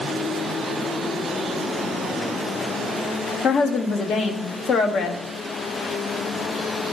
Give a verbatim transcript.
Her husband was a Dane, thoroughbred.